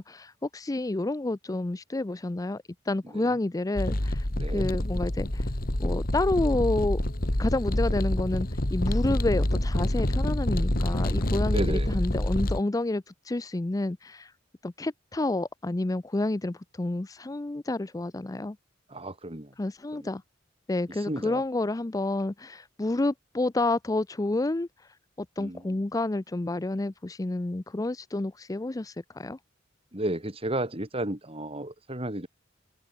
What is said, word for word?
혹시 요런 거 좀 시도해 보셨나요? 일단 네. 고양이들은 네. 그 뭔가 이제 뭐 따로 가장 문제가 되는 거는 이 무릎의 어떤 자세의 편안함이니까 이 고양이들이 네네. 다른데 엉덩 엉덩이를 붙일 수 있는 어떤 캣타워 아니면 고양이들은 보통 상자를 좋아하잖아요. 아 그럼요. 그런 그럼요. 상자. 네. 그래서 있습니다. 그런 거를 한번 무릎보다 더 좋은 어떤 음. 공간을 좀 마련해 보시는 그런 시도는 혹시 해 보셨을까요? 네. 그 제가 일단 어 설명드리